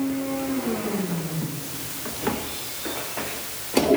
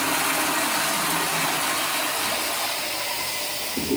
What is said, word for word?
(no speech)